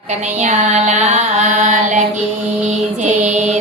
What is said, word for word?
કનૈયા લાલ કી જય।